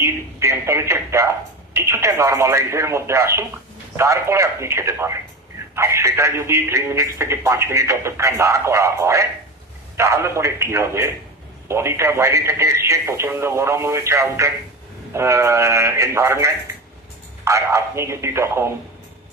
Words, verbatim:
টেম্পারেচারটা কিছুটা নর্মালাইজের মধ্যে আসুক, তারপরে আপনি খেতে পারেন। আর সেটা যদি দুই মিনিট থেকে পাঁচ মিনিট অপেক্ষা না করা হয়, তাহলে পরে কি হবে, বডিটা বাইরে থেকে এসছে, প্রচন্ড গরম রয়েছে আউটার এনভায়রনমেন্ট, আর আপনি যদি তখন